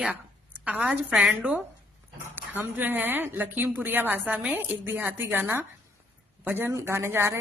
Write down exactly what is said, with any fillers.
क्या आज फ्रेंडों हम जो है लखीमपुरिया भाषा में एक देहाती गाना भजन गाने जा रहे हैं।